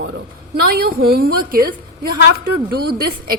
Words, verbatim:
tomorrow. Now your homework is you have to do this